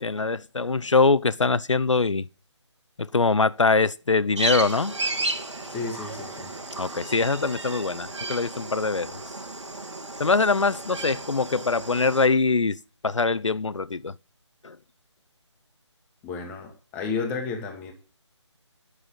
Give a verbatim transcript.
en la de esta, un show que están haciendo y el último mata este dinero, ¿no? Sí, sí, sí. Ok, sí, esa también está muy buena. Creo que la he visto un par de veces. Además era más, no sé, como que para ponerla ahí y pasar el tiempo un ratito. Bueno, hay otra que también